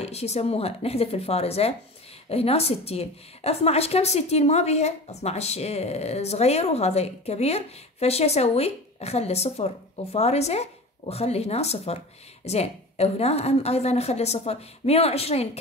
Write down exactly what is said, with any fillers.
شو يسموها نحذف الفارزة هنا ستين. اثنى عشر كم ستين ما بيها، اثنى عشر صغير وهذا كبير، فش اسوي؟ اخلي صفر وفارزة واخلي هنا صفر. زين هنا هم ايضا اخلي صفر. مية وعشرين